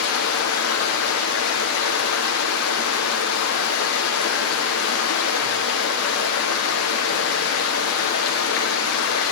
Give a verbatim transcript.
(no speech)